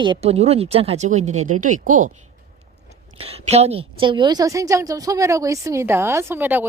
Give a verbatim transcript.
예쁜 이런 입장 가지고 있는 애들도 있고, 변이 지금 여기서 생장 좀 소멸하고 있습니다. 소멸하고